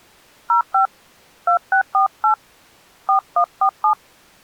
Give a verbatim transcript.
(no speech)